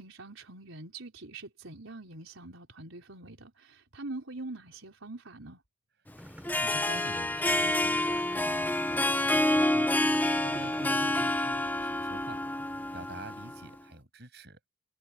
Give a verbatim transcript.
运营商成员具体是怎样影响到团队氛围的？他们会用哪些方法呢？比如说，他们可以通过正式说话表达理解还有支持，